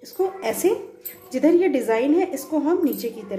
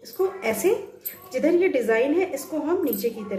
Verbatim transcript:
इसको ऐसे जिधर ये डिजाइन है इसको हम नीचे की तरफ